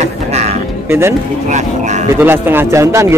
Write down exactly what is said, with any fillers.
Pinten? Pitulas setengah jantan.